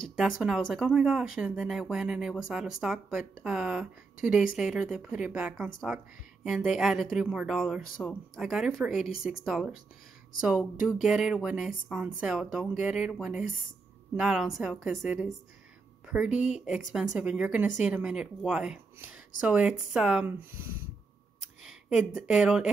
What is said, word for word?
that's when I was like, oh my gosh. And then I went and it was out of stock, but uh two days later they put it back on stock and they added three more dollars, so I got it for eighty-six dollars. So do get it when it's on sale. Don't get it when it's not on sale, because it is pretty expensive, and you're gonna see in a minute why. So it's um it it'll